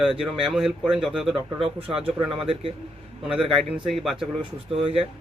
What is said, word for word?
যেরকম ম্যামও হেল্প করেন, যথাযথ ডক্টররাও খুব সাহায্য করেন আমাদেরকে, ওনাদের গাইডেন্সেই বাচ্চাগুলোকে সুস্থ হয়ে যায়।